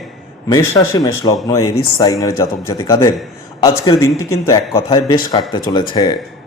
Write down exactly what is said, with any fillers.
মেষ রাশি মেষ লগ্ন এরিস সাইনের জাতক জাতিকাদের আজকের দিনটি কিন্তু এক কথায় বেশ কাটতে চলেছে।